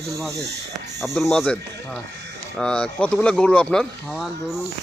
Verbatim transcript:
আব্দুল মাজেদ। আব্দুল মাজেদ, কতগুলো গরু আপনার? আমার গরু